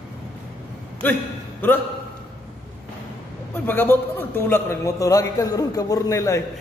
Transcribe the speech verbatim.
Uy, bro. Uy, pagabot ko nagtulak ng motor. Hagi ka, gano'n ka Bornel ay.